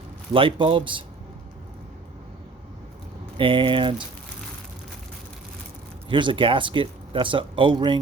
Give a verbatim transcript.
light bulbs, and here's a gasket. That's a O-ring